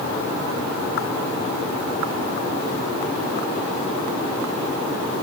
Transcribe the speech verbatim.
(no speech)